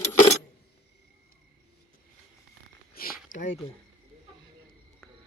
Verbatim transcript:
काय ते